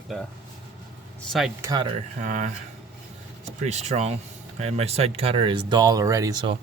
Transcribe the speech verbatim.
The side cutter, uh, it's pretty strong, and my side cutter is dull already, so